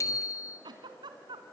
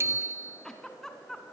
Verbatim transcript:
(no speech)